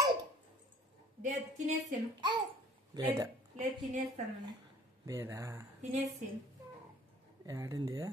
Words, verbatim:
లేదు తినేసాను లేదు లేదు తినేస్తాను లేదా తినేసాను యాడింది